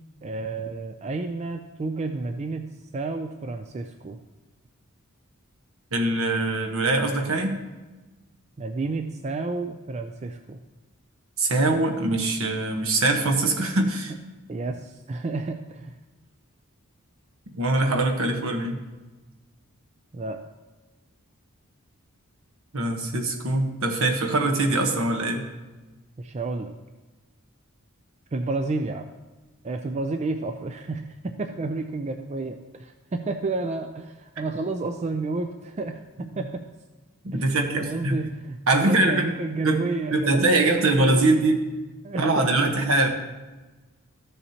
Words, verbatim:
آه، أين توجد مدينة ساو فرانسيسكو؟ ال- الولاية قصدك ايه؟ مدينة ساو فرانسيسكو. ساو مش مش سان فرانسيسكو. يس. وانا اللي حضرتك كاليفورنيا. لا. فرانسيسكو ده فين في قارة ايه دي اصلا ولا ايه؟ مش هقول لك. في البرازيل يا عم. آه، في البرازيل ايه، في افريقيا. في امريكا الجنوبية. انا انا خلاص اصلا جاوبت. انت فاكر؟ قصدي على فكرة قصدي أمريكا كنت كنت الجنوبية. كنت هتلاقي اجابة البرازيل دي طالعة دلوقتي حالا.